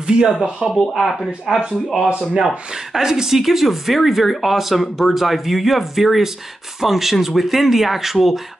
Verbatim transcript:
via the Hubble app, and it's absolutely awesome. Now, as you can see, it gives you a very, very awesome bird's eye view. You have various functions within the actual